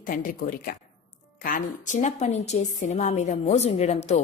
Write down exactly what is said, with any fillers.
తండ్రి కోరిక. కానీ చిన్నప్పటి నుంచే సినిమా మీద మోజు ఉండడంతో